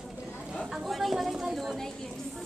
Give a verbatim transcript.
Ako kay Maray Malunay,